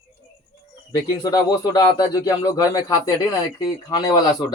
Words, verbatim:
Baking soda वो soda आता है जो कि हम लोग घर में खाते हैं, ठीक है ना, खाने वाला सोडा।